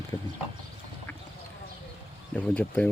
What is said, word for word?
เดี๋ยวผมจะไป